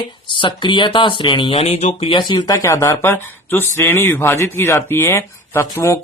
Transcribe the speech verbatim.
सक्रियता श्रेणी, यानी जो क्रियाशीलता के आधार पर जो श्रेणी विभाजित की जाती है तत्वों